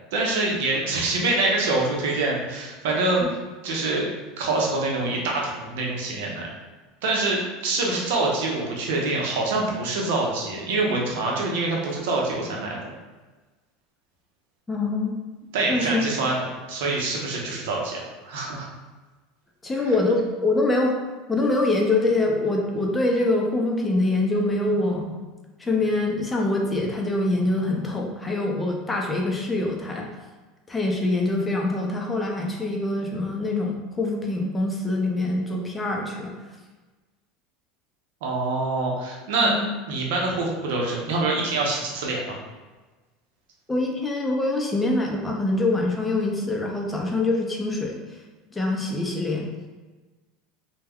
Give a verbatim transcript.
但是也随便来个小说推荐，反正就是 Costco 那种一大桶那种洗面奶。但是是不是皂基我不确定，好像不是皂基，因为我好像就是因为它不是皂基我才买的，嗯，但也不是氨基酸，所以是不是就是皂基啊？其实我都我都没有我都没有研究这些，我我对这个护肤品的研究没有我身边像我姐，她就研究的很透，还有我大学一个室友，她她也是研究得非常透，她后来还去一个什么那种护肤品公司里面做 P R 去了。哦，那你一般的护肤步骤是，你要不然一天要洗几次脸吗？我一天如果用洗面奶的话，可能就晚上用一次，然后早上就是清水，这样洗一洗脸。